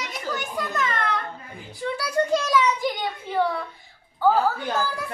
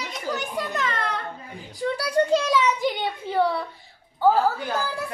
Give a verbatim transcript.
Hadi koysana. Şurada çok eğlenceli yapıyor. O, onun orada